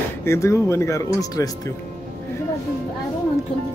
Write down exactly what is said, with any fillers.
Itu gue bener karo stress tuh.